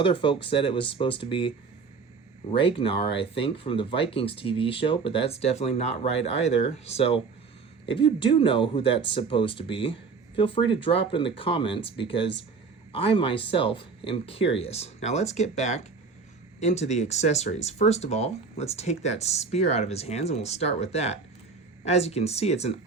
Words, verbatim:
Other folks said it was supposed to be Ragnar, I think, from the Vikings T V show, but that's definitely not right either. So if you do know who that's supposed to be, feel free to drop it in the comments because I myself am curious. Now let's get back into the accessories. First of all, let's take that spear out of his hands and we'll start with that. As you can see, it's an